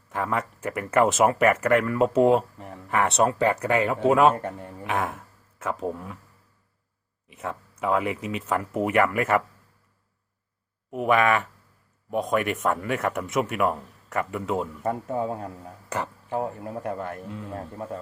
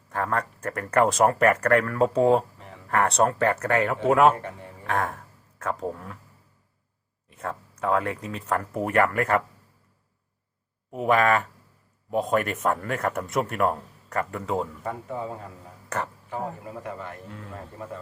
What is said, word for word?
ถ้ามักจะเป็นเก้าสองแปดก็ได้มันบ่ปูห้าสองแปดก็ได้เนาะปูเนาะอ่าครับผมนี่ครับแต่ว่าเลขนิมิตฝันปูย้ำเลยครับปูว่าบ่ค่อยได้ฝันเลยครับท่านผู้ชมพี่น้องครับโดนๆฝันต่อว่างั้นนะครับเขาเห็นแล้วมาถวายมาที่มาถวาย